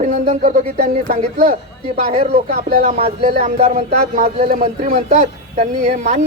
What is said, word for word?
अभिनंदन करतो की त्यांनी सांगितलं की बाहेर लोक आपल्याला माजलेले आमदार म्हणतात, माजलेले मंत्री म्हणतात, त्यांनी हे मान्य